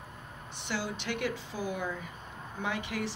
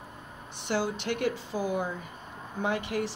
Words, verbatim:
So take it for my case,